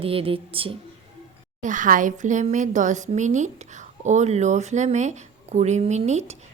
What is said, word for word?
দিয়ে দিচ্ছি। হাই ফ্লেমে দশ মিনিট ও লো ফ্লেমে কুড়ি মিনিট